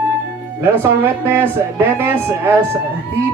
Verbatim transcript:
Let us all witness Dennis as he